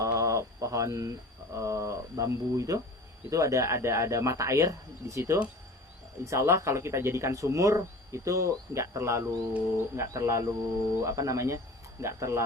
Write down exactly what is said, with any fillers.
uh, pohon uh, bambu itu, itu ada ada ada mata air di situ. Insya Allah kalau kita jadikan sumur itu nggak terlalu nggak terlalu apa namanya nggak terlalu